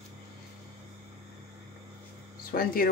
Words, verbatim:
twenty